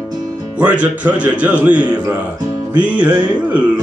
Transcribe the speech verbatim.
Would you, could you just leave uh, me alone?